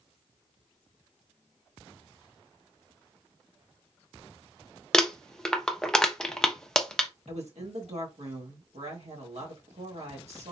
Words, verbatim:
I was in the dark room where I had a lot of chloride